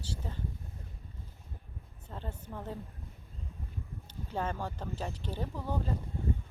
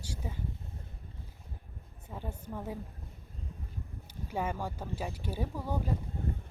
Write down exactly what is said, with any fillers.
Бачите, зараз з малим гуляємо, там дядьки рибу ловлять.